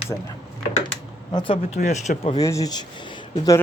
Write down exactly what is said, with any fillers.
No co by tu jeszcze powiedzieć? Do